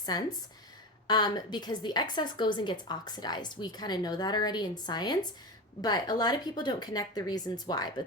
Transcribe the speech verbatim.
sense um, because the excess goes and gets oxidized. We kind of know that already in science, but a lot of people don't connect the reasons why. But